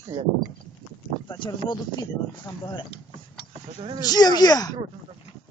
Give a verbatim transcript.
Я. Та через воду піде, там багато. Є, є!